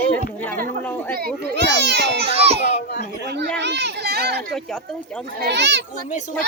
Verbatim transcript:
làm lâu ai cũng làm câu một con nhang cho chó tú chọn thầy mấy số